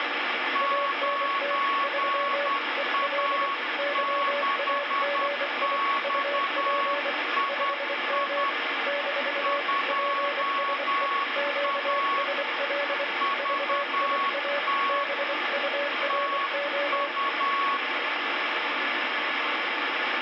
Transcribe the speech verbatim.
(no speech)